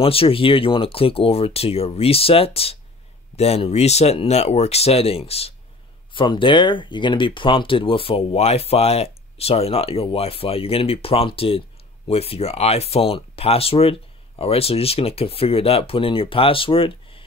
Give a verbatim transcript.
Once you're here, you want to click over to your reset, then reset network settings. From there, you're going to be prompted with a Wi-Fi, sorry, not your Wi-Fi, you're going to be prompted with your iPhone password. Alright, so you're just going to configure that, put in your password,